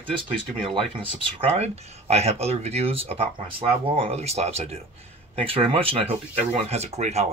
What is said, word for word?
this, please give me a like and a subscribe. I have other videos about my slab wall and other slabs I do. Thanks very much, and I hope everyone has a great holiday.